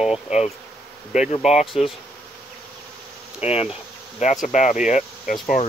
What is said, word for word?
of bigger boxes, and that's about it as far as